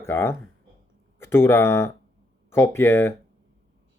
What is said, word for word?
która kopie